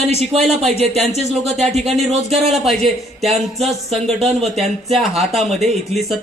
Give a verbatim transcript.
आणि शिकवायला पाहिजे, त्यांचेच लोक त्या ठिकाणी रोजगाराला पाहिजे, त्यांचं संघटन व त्यांच्या हातामध्ये इथली सत्ता